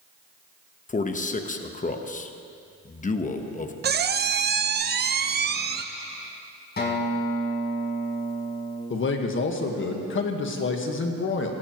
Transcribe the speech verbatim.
forty-six across. Duo of... The leg is also good. Cut into slices and broil.